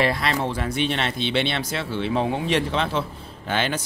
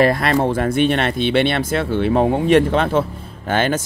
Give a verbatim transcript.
Hai màu dàn di như này thì bên em sẽ gửi màu ngẫu nhiên cho các bác thôi. Đấy, nó